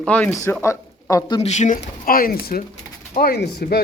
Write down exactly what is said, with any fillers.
Aynısı. Attığım dişinin aynısı. Aynısı. Ben